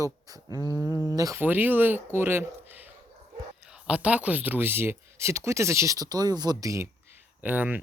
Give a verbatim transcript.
щоб не хворіли кури. А також, друзі, слідкуйте за чистотою води.